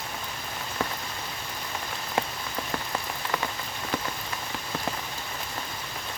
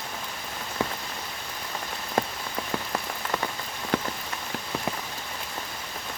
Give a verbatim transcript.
(no speech)